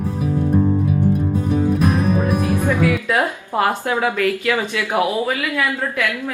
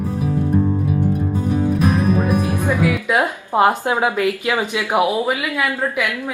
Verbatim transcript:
ചീസൊക്കെ ഇട്ട് പാസ്ത ഇവിടെ ബേക്ക് ചെയ്യാൻ വെച്ചേക്കാം. ഓവനിൽ ഞാനൊരു ടെൻ